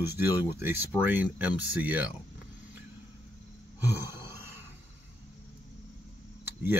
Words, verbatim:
who's dealing with a sprained M C L. Yeah.